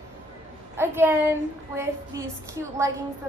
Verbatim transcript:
again with these cute leggings that